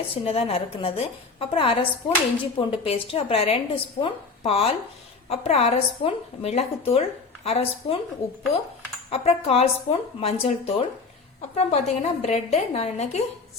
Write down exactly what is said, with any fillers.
சின்னதாக நறுக்குனது, அப்புறம் அரை ஸ்பூன் இஞ்சி பூண்டு பேஸ்ட்டு, அப்புறம் ரெண்டு ஸ்பூன் பால், அப்புறம் அரை ஸ்பூன் மிளகுத்தூள், அரை ஸ்பூன் உப்பு, அப்புறம் கால் ஸ்பூன் மஞ்சள் தூள், அப்புறம் பார்த்தீங்கன்னா பிரெட்டு நான் இன்னைக்கு